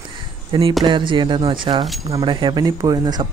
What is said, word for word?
ഇനി ഈ പ്ലെയർ ചെയ്യേണ്ടതെന്ന് വെച്ചാൽ നമ്മുടെ ഹെവനിൽ പോയി ഒന്ന്